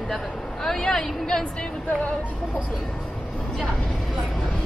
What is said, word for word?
Devon. Oh yeah, you can go and stay with the, the couple suite. Yeah.